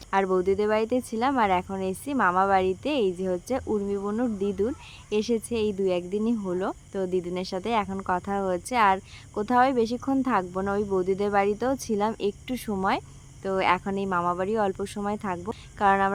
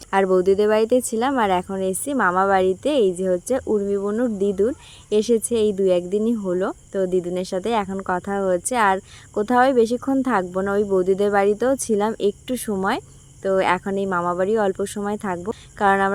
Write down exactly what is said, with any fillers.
আর বৌদিদের বাড়িতে ছিলাম আর এখন এসেছি মামা বাড়িতে। এই যে হচ্ছে উর্মি বনুর দিদুন এসেছে, এই দু একদিনই হলো। তো দিদুনের সাথে এখন কথা হচ্ছে আর কোথাও বেশিক্ষণ থাকবো না, ওই বৌদিদের বাড়িতেও ছিলাম একটু সময়। তো এখন এই মামা বাড়ি অল্প সময় থাকবো, কারণ আমরা